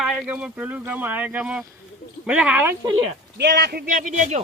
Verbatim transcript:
આય ગમો પેલું ગમો આય ગમો મને હારા છે લે બે લાખ રૂપિયા આપી દેજો